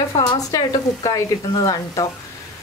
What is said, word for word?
Fast ആയിട്ട് കുക്കായി കിട്ടുന്നതാണ് കേട്ടോ.